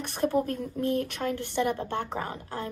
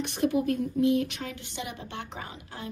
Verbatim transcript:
Next clip will be me trying to set up a background. I'm